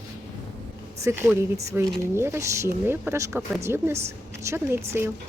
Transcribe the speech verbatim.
Цикорій від своєї лінії розчинний, порошкоподібний з чорницею.